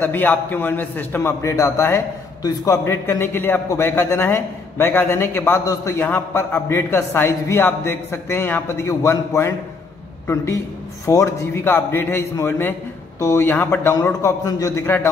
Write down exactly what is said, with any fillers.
तभी आपके मोबाइल में सिस्टम अपडेट आता है। तो इसको अपडेट करने के लिए आपको बैक आ जाना है। बैक आ जाने के बाद दोस्तों यहाँ पर अपडेट का साइज भी आप देख सकते हैं। यहाँ पर देखिए one point two four GB का अपडेट है इस मोबाइल में। तो यहाँ पर डाउनलोड का ऑप्शन जो दिख रहा है